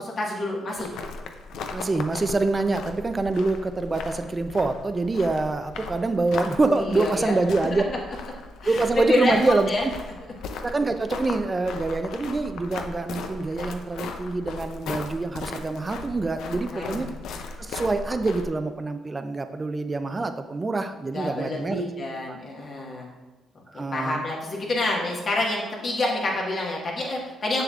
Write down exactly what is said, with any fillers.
konsultasi dulu, masih? Masih, masih sering nanya, tapi kan karena dulu keterbatasan kirim foto, jadi ya aku kadang bawa dua, iya, dua pasang iya. baju aja. Dua pasang baju ke rumah dia loh. Ya? Kita kan gak cocok nih uh, gayanya, tapi dia juga gak nentuin gaya yang terlalu tinggi dengan baju yang harus harga mahal tuh enggak. Jadi pokoknya sesuai aja gitu lah mau penampilan, gak peduli dia mahal ataupun murah, jadi gak banyak merek. Oke, uh, paham lah, terus gitu nah. Nah sekarang yang ketiga nih kakak bilang ya, tadi tadi yang